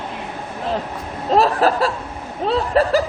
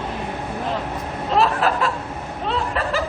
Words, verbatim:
어. 어.